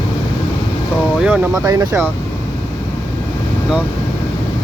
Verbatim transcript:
So yun, namatay na siya, no?